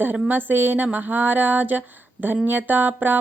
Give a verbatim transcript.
Dharmasena Maharaja ధన్యతా ప్రాప్త